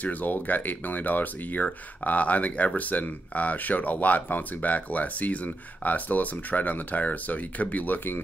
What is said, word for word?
years old, got eight million dollars a year. Uh, I think Everson uh, showed a lot bouncing back last season. Uh, still has some tread on the tires, so he could be looking